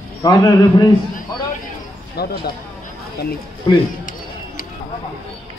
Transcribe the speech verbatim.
Corner referees. Please.